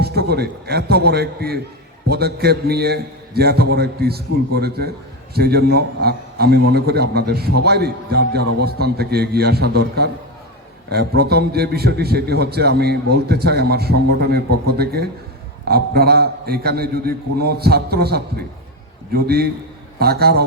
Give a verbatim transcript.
কষ্ট করে এত বড় একটি পদক্ষেপ নিয়ে যে এত বড় একটি স্কুল করেছে, সেই জন্য আমি মনে করি আপনাদের সবারই যার যার অবস্থান থেকে এগিয়ে আসা দরকার। প্রথম যে বিষয়টি সেটি হচ্ছে, আমি বলতে চাই আমার সংগঠনের পক্ষ থেকে, আপনারা এখানে যদি কোনো ছাত্রছাত্রী যদি টাকার